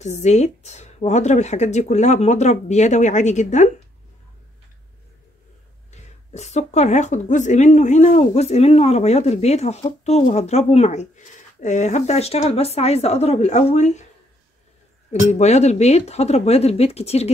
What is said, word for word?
الزيت، وهضرب الحاجات دي كلها بمضرب يدوي عادي جدا. السكر هاخد جزء منه هنا وجزء منه على بياض البيض هحطه وهضربه معاه. أه هبدأ اشتغل، بس عايزة اضرب الاول البياض البيض. هضرب بياض البيض كتير جدا